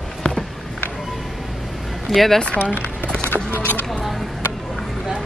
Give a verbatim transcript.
Yeah, that's fine.